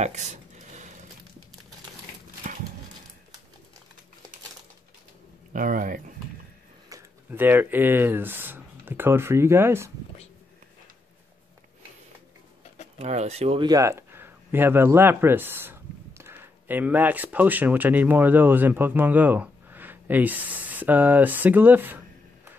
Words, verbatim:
X. All right. There is the code for you guys. All right, let's see what we got. We have a Lapras, a Max Potion, which I need more of those in Pokemon Go, a uh, Sigilyph,